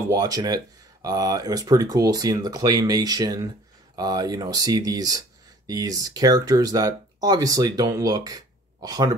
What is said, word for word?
watching it. Uh, it was pretty cool seeing the claymation, uh, you know, see these these characters that obviously don't look one hundred